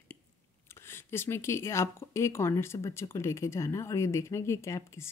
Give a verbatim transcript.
जिसमें कि आपको एक कॉर्नर से बच्चे को लेके जाना है और ये देखना है कि कैप किसी